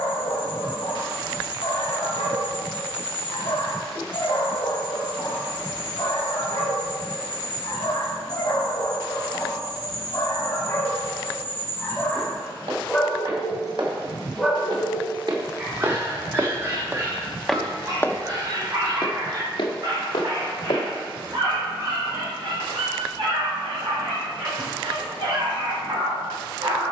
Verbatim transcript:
(no speech)